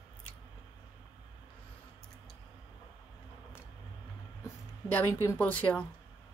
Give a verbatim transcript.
Daming pimple siya.